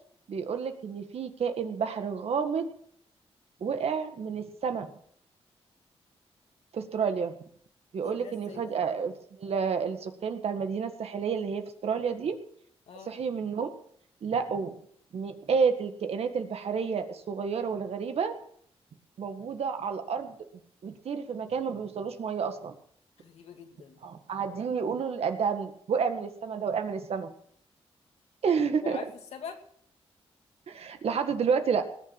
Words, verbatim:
بيقولك ان في كائن بحري غامض وقع من السماء في استراليا. بيقولك ان بجد؟ فجأة ال- السكان بتاع المدينة الساحلية اللي هي في استراليا دي اه. صحيوا من النوم، لقوا مئات الكائنات البحرية الصغيرة والغريبة موجودة على الأرض بكتير في مكان ما بيوصلوش مية أصلا. غريبة جدا. قاعدين يقولوا ده وقع من السما، ده وقع من السما. وعرفوا السبب؟ لحد دلوقتي لا.